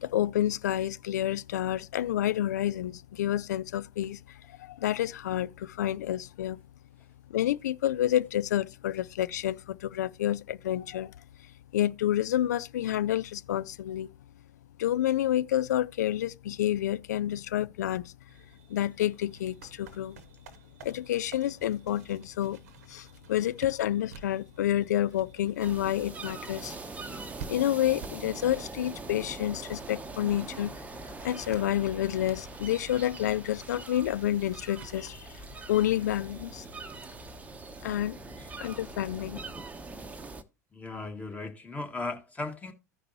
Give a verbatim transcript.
The open skies, clear stars, and wide horizons give a sense of peace that is hard to find elsewhere. Many people visit deserts for reflection, photography, or adventure, yet tourism must be handled responsibly. Too many vehicles or careless behavior can destroy plants that take decades to grow. Education is important so visitors understand where they are walking and why it matters. In a way, deserts teach patience, respect for nature, and survival with less. They show that life does not need abundance to exist, only balance and understanding. Yeah, you're right. You know, uh, something